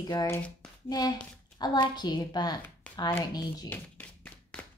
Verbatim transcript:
You go, meh, I like you, but I don't need you.